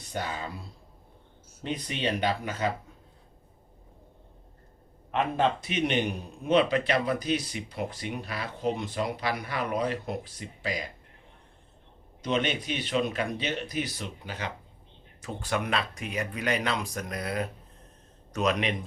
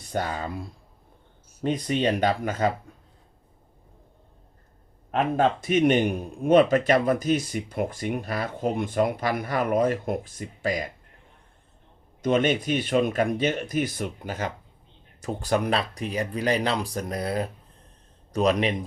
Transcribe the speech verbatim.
สามมีสี่อันดับนะครับอันดับที่หนึ่งงวดประจำวันที่สิบหกสิงหาคมสองพันห้าร้อยหกสิบแปดตัวเลขที่ชนกันเยอะที่สุดนะครับทุกสำนักที่แอดวิไลนำเสนอตัวเน้น